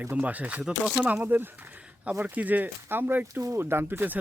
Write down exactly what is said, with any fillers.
একদম বাসায় এসে। তো তখন আমাদের আবার কি যে আমরা একটু ডান পিঠে